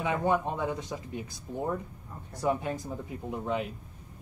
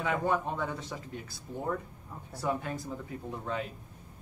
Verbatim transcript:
And I want all that other stuff to be explored. Okay. So I'm paying some other people to write